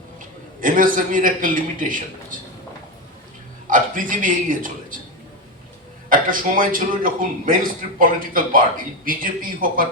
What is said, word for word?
এমএসএমইর একটা লিমিটেশন আছে। আজ পৃথিবী এগিয়ে চলেছে। একটা সময় ছিল যখন মেইনস্ট্রিম পলিটিক্যাল পার্টি, বিজেপি হোক আর